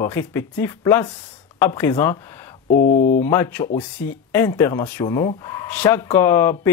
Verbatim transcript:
respectifs. Place à présent aux matchs aussi internationaux. Chaque pays